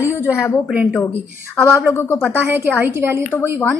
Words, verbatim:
Value जो है वो प्रिंट होगी। अब आप लोगों को पता है कि आई की वैल्यू तो वही वन